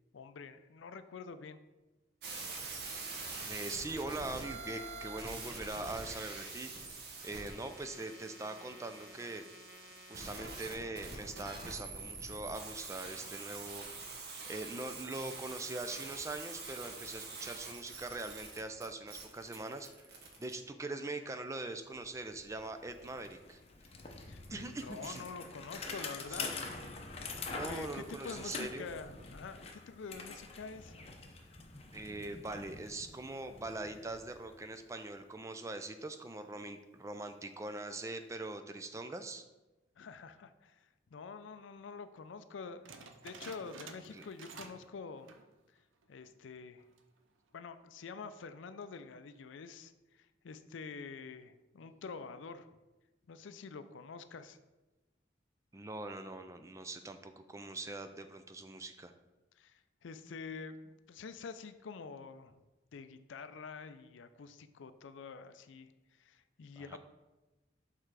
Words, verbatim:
Hombre, no recuerdo bien. Eh, sí, hola David, qué, qué bueno volver a, a saber de ti. Eh, no, pues te, te estaba contando que justamente me, me estaba empezando mucho a gustar este nuevo. Eh, lo, lo conocí hace unos años, pero empecé a escuchar su música realmente hasta hace unas pocas semanas. De hecho, tú que eres mexicano lo debes conocer, él se llama Ed Maverick. No, no lo conozco, la verdad. ¿Cómo no ¿Qué lo tipo de conoces en serio? música? Ajá, ¿qué tipo de música es? Eh, vale, es como baladitas de rock en español, como suavecitos, como romi- romanticonas, eh, pero tristongas. No, no, no, no lo conozco. De hecho, de México yo conozco, este, bueno, se llama Fernando Delgadillo, es, este, un trovador. No sé si lo conozcas. No, no, no, no, no sé tampoco cómo sea de pronto su música. Este, pues es así como de guitarra y acústico, todo así. Y a- Ajá.